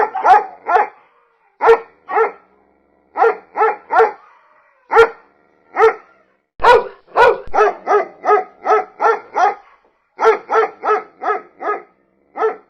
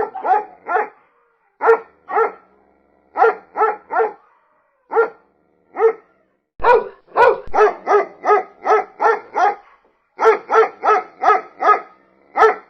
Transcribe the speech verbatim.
(no speech)